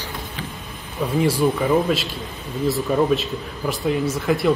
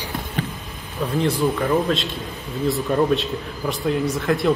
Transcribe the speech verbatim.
внизу коробочки, внизу коробочки, просто я не захотел